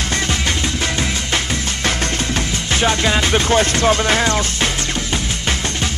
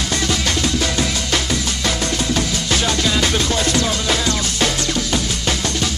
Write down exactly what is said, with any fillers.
Shout out to the Quest Club in the house.